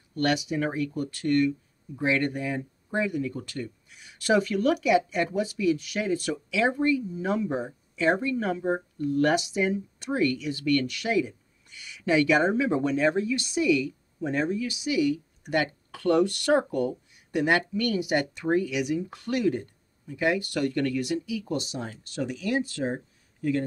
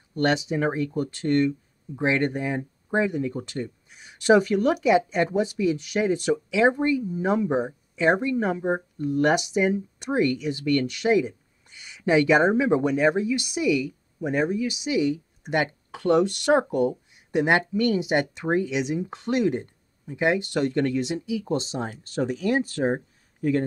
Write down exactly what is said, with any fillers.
less than or equal to, greater than, greater than equal to. So if you look at, at what's being shaded, so every number, every number less than three is being shaded. Now you got to remember, whenever you see, whenever you see that closed circle, then that means that three is included. Okay, so you're going to use an equal sign. So the answer, you're going to